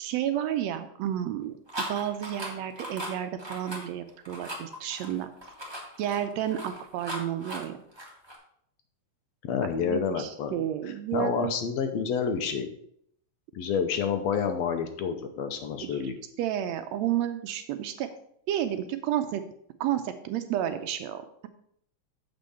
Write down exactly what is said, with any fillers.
Şey var ya, ımm, bazı yerlerde, evlerde falan bile yapıyorlar yurt dışında. Yerden akvaryum oluyor ya. Ha, yerden Müthiş akvaryum. değil. Ya o Ya aslında güzel bir şey. Güzel bir şey ama bayağı maliyetli olacak, ben sana söyleyeyim. işte onları düşünüyorum. İşte diyelim ki konsept, konseptimiz böyle bir şey oldu.